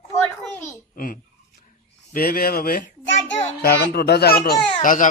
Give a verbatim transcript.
बे बे बे जागोन र' दा जागोन र' दा